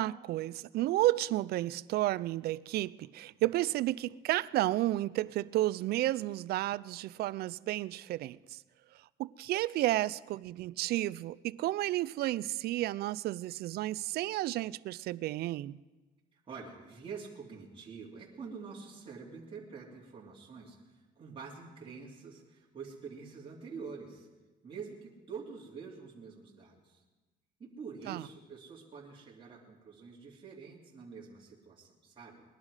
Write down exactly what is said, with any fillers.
uma coisa. No último brainstorming da equipe, eu percebi que cada um interpretou os mesmos dados de formas bem diferentes. O que é viés cognitivo e como ele influencia nossas decisões sem a gente perceber, hein? Olha, viés cognitivo é quando o nosso cérebro interpreta informações com base em crenças ou experiências anteriores, mesmo que todos vejam os mesmos dados. E por Tá. isso, pessoas podem chegar a conclusões diferentes na mesma situação, sabe?